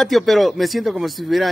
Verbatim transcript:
Pero me siento como si estuviera